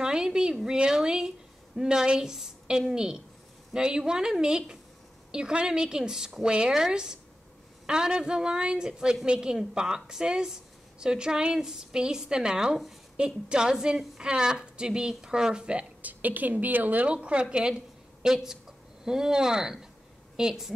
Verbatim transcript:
Try and be really nice and neat. Now you want to make, you're kind of making squares out of the lines. It's like making boxes. So try and space them out. It doesn't have to be perfect. It can be a little crooked. It's corn. It's